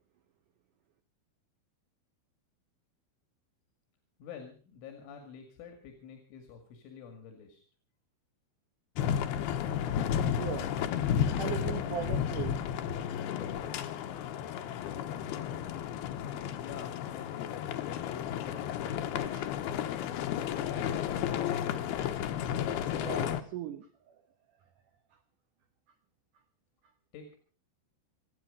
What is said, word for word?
Well, then our lakeside picnic is officially on the list. Yes, I'm looking forward to it. Yeah, I think I will get the tickets today. Yeah, soon. Take